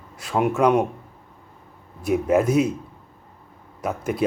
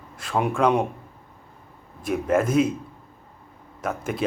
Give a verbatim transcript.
সংক্রামক যে ব্যাধি তার থেকে